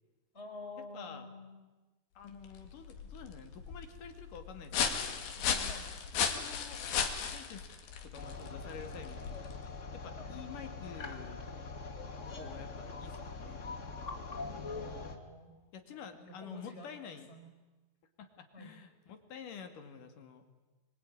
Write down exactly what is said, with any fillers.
やっぱ、ああのー、どう、どうなんだろうね、どこまで聞かれてるかわかんないですけど、コンテンツとかも出される際も、やっぱいいマイクをやっぱいいっすよね。いや、っちのは、あの、もったいない、もったいないなと思うのが、その、